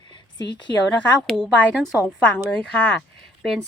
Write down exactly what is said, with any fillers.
สีเขียวนะคะหูใบทั้งสองฝั่งเลยค่ะเป็น